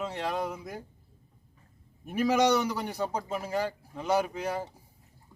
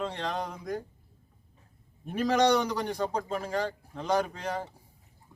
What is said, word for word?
யாராவது வந்து இனிமேலாவது வந்து கொஞ்சம் சப்போர்ட் பண்ணுங்க. நல்லா இருப்பியா?